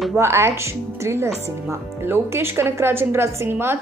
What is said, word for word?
Action thriller cinema. Lokesh ಕನಕರಾಜನ್ Raj cinema